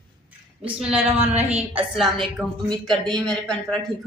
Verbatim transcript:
बिस्मिल्लाहिर्रहमानिर्रहीम। अस्सलाम वालेकुम। उम्मीद करती हैं मेरे भैन भरा ठीक